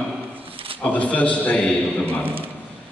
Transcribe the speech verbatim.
of the first day of the month,